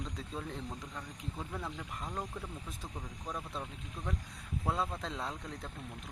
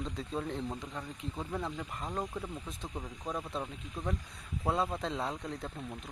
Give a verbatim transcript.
দেখতে পারেন এই মন্ত্র কারণে কী করবেন, আপনি ভালো করে মুখস্থ করবেন। করা পাতার আপনি কী করবেন, কলা পাতায় লাল কালিতে আপনি মন্ত্র